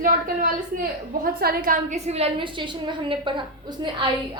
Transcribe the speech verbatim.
Lord Cornwallis ने बहुत सारे काम किए सिविल एडमिनिस्ट्रेशन में हमने पढ़ा। उसने आई